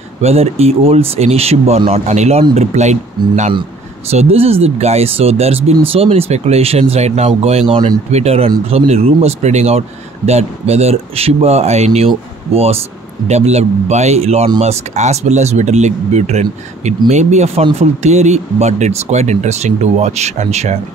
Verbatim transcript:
whether he holds any ship or not, and Elon replied, none. So this is it, guys. So there's been so many speculations right now going on in Twitter and so many rumors spreading out that whether Shiba Inu was developed by Elon Musk as well as Vitalik Buterin. It may be a funful theory, but it's quite interesting to watch and share.